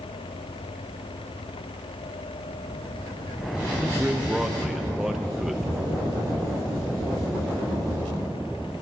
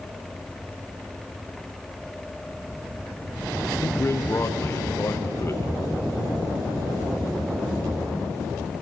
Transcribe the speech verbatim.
Grin broadly and thought he could.